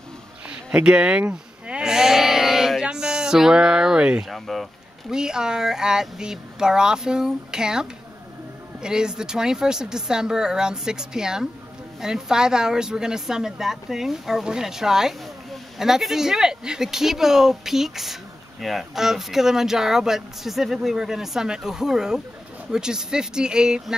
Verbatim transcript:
Hey gang. Hey, Jumbo. So where are we? Jumbo. We are at the Barafu camp. It is the twenty-first of December around six P M And in five hours we're going to summit that thing, or we're going to try. And we're that's gonna the, do it. the Kibo peaks yeah, Kibo of peak. Kilimanjaro, but specifically we're going to summit Uhuru, which is fifty-eight